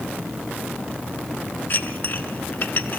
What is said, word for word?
(no speech)